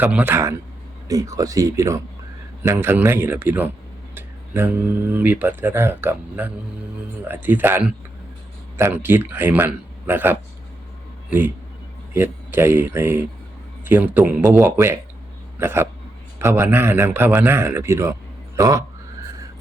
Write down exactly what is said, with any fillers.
กรรมฐานนี่ข้อสี่พี่น้องนั่งทางไหนล่ะพี่น้องนั่งวิปัสสนากรรมนั่งอธิษฐานตั้งจิตให้มันนะครับนี่เฮ็ดใจในเที่ยงตรงบ่วอกแวกนะครับภาวนานั่งภาวนาล่ะพี่น้องเนาะ